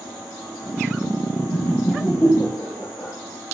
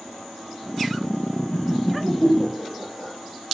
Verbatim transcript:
(no speech)